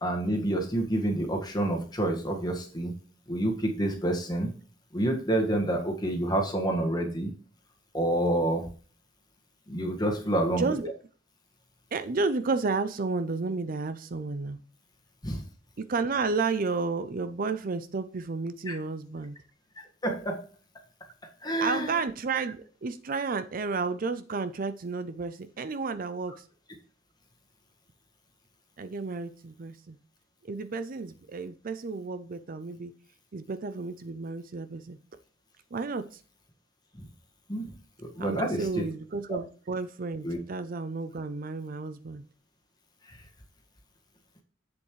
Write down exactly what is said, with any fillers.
and maybe you're still given the option of choice, obviously, will you pick this person? Will you tell them that okay, you have someone already, or you just feel along with Just them? eh, just because I have someone does not mean that I have someone now. You cannot allow your your boyfriend stop you from meeting your husband. I'll go and try. It's try and error. I'll just go and try to know the person. Anyone that works, I get married to the person. If the person is, eh, if the person will work better, or maybe it's better for me to be married to that person. Why not? I'll But not that say, is oh, it's cheating. because of boyfriend. That's how I'll not go and marry my husband.